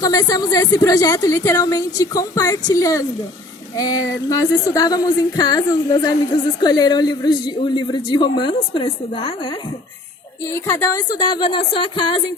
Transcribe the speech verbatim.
Começamos esse projeto literalmente compartilhando. É, nós estudávamos em casa, os meus amigos escolheram livros de, o livro de Romanos para estudar, né? E cada um estudava na sua casa,